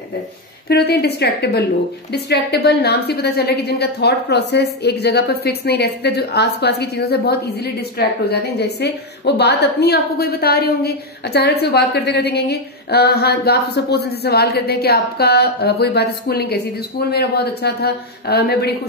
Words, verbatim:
फिर होते हैं डिस्ट्रैक्टेबल लोग। डिस्ट्रैक्टेबल नाम से पता चल रहा है कि जिनका थॉट प्रोसेस एक जगह पर फिक्स नहीं रह सकता, जो आसपास की चीजों से बहुत इजीली डिस्ट्रैक्ट हो जाते हैं। जैसे वो बात अपनी आपको कोई बता रहे होंगे, अचानक से वो बात करते करते कहेंगे हाँ, आप सपोज उनसे सवाल करते हैं कि आपका वही बात स्कूलिंग कैसी थी, स्कूल मेरा बहुत अच्छा था, आ, मैं बड़ी खुश